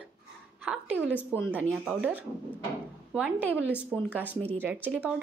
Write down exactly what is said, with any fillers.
half table spoon धनिया powder, one table spoon Kashmiri red chilli powder,